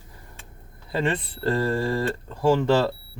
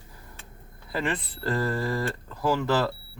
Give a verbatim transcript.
Henüz e, Honda